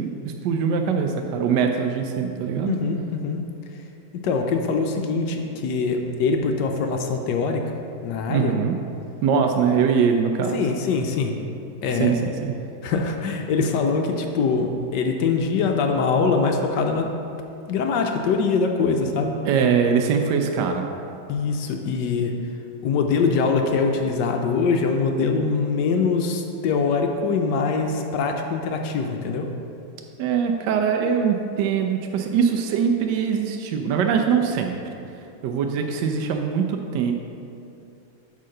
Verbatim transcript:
explodiu minha cabeça, cara, o método de ensino, tá ligado? Uhum, uhum. Então, o que ele falou é o seguinte, que ele, por ter uma formação teórica na área... Uhum. Nós, né? Eu e ele, no caso. Sim, sim, sim. É, sim, sim, sim. Ele falou que, tipo, ele tendia a dar uma aula mais focada na gramática, teoria da coisa, sabe? É, ele sempre foi esse cara. Isso, e o modelo de aula que é utilizado hoje é um modelo menos teórico e mais prático e interativo, entendeu? É, cara, eu entendo, tipo assim, isso sempre existiu. Na verdade, não sempre. Eu vou dizer que isso existe há muito tempo.